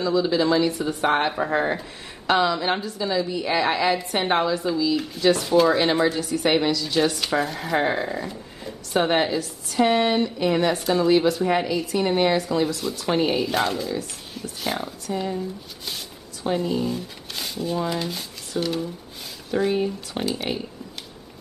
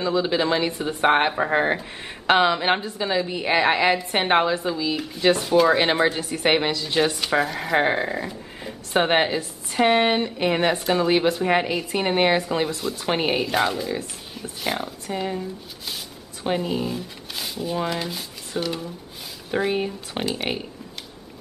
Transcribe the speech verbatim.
a little bit of money to the side for her. Um, and I'm just gonna be, I add ten dollars a week just for an emergency savings just for her. So that is ten, and that's gonna leave us, we had eighteen in there, it's gonna leave us with twenty-eight dollars. Let's count, ten, twenty, one, two, three, twenty-eight.